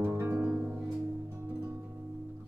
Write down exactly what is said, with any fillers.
(no speech)